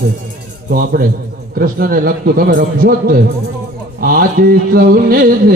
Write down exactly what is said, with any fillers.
તો આપણે કૃષ્ણને લગતું તમે રમશો જ તે આદિ સૌને